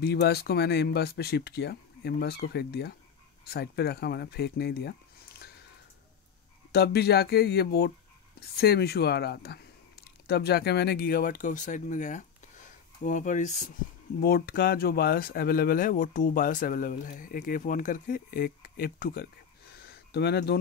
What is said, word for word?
B बस को मैंने एम बस पे शिफ्ट किया, एम बस को फेंक दिया, साइड पे रखा मैंने, फेंक नहीं दिया। तब भी जाके ये बोर्ड सेम इशू आ रहा था। तब जाके मैंने गीगावाट के वेबसाइट में गया, वहाँ पर इस बोर्ड का जो बायोस अवेलेबल है वो टू बायोस अवेलेबल है, एक एफ वन करके एक एफ टू करके। तो मैंने दोनों